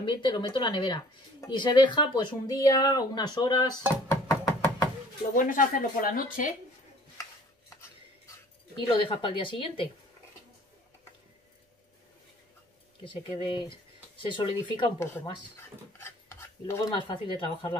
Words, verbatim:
ambiente, lo meto en la nevera y se deja pues un día o unas horas. Lo bueno es hacerlo por la noche y lo dejas para el día siguiente, que se quede, se solidifica un poco más y luego es más fácil de trabajar la